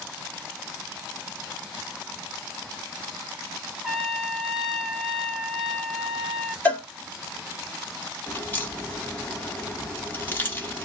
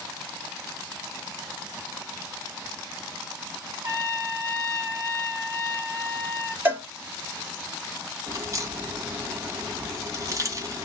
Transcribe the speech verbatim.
(no speech)